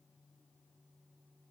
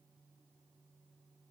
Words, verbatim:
(no speech)